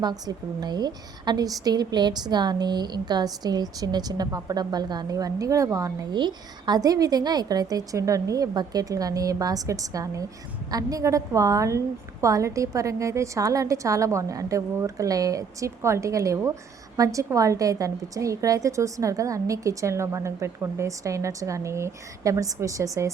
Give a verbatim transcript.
బాక్సులు ఇక్కడ ఉన్నాయి. అండ్ స్టీల్ ప్లేట్స్ కానీ ఇంకా స్టీల్ చిన్న చిన్న పప్పు డబ్బాలు కానీ ఇవన్నీ కూడా బాగున్నాయి. అదేవిధంగా ఇక్కడైతే చూడండి బకెట్లు కానీ బాస్కెట్స్ కానీ అన్నీ కూడా క్వాల్ క్వాలిటీ పరంగా అయితే చాలా అంటే చాలా బాగున్నాయి. అంటే ఊరికి లే చీప్ క్వాలిటీగా లేవు, మంచి క్వాలిటీ అయితే అనిపించినాయి. ఇక్కడైతే చూస్తున్నారు కదా అన్ని కిచెన్లో మనకు పెట్టుకుంటే స్ట్రైనర్స్ కానీ లెమన్ స్క్విషెస్